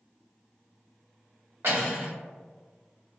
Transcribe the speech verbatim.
(no speech)